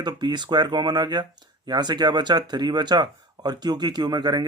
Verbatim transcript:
तो P square common आ गया, यहाँ से क्या बचा थ्री बचा, और क्यू की क्यू में करेंगे